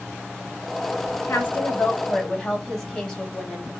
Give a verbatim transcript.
Casting a vote for it would help his case with women.